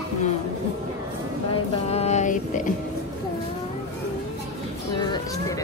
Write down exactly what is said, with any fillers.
バイバイって。